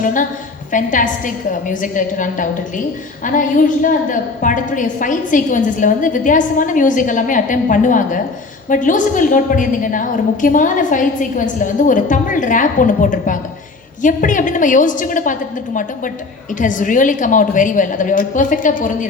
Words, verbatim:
Fantastic music director undoubtedly. ஆனால் யூஸ்வலாக அந்த படத்துடைய ஃபைட் சீக்வன்சஸில் வந்து வித்தியாசமான மியூசிக் எல்லாமே அட்டெம்ட் பண்ணுவாங்க. பட் லூசிஃபர் நோட் பண்ணியிருந்தீங்கன்னா ஒரு முக்கியமான ஃபைட் சீக்வன்ஸில் வந்து ஒரு தமிழ் ரேப் ஒன்று போட்டிருப்பாங்க. எப்படி அப்படின்னு நம்ம யோசிச்சு கூட பார்த்துட்டு இருக்க மாட்டோம். But it has really come out very well. அது பர்ஃபெக்டாக பொருந்தி